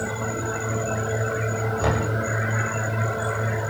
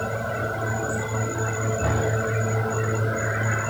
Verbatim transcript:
(no speech)